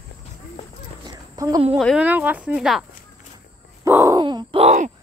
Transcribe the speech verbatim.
방금 뭔가 일어난 것 같습니다. 뽕! 뽕!